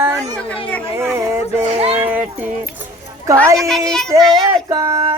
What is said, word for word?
बेटी कैसे का